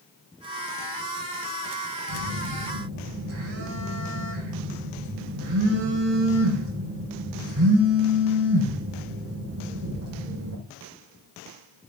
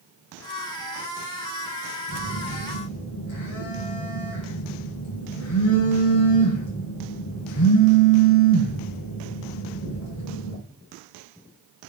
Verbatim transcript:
(no speech)